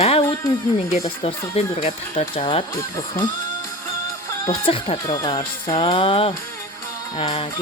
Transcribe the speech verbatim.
За үүдэнд нь ингээд бас дурсгалын зураг татаж аваад бид бүхэн буцах тал руугаа орсон. Аа